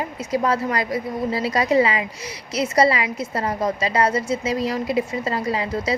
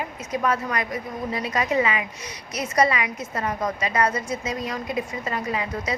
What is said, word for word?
इसके बाद हमारे उन्होंने कहा कि लैंड कि इसका लैंड किस तरह का होता है। डेजर्ट जितने भी हैं उनके डिफरेंट तरह के लैंड होते हैं।